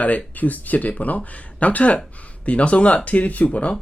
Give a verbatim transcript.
တဲ့ fuse ဖြစ်တယ်ပေါ့နော်နောက်ထပ်ဒီနောက်ဆုံးက tail fuse ပေါ့နော်